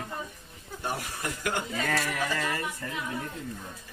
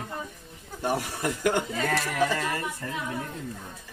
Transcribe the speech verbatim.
Tamam. Ya ya ya sen dinledin mi?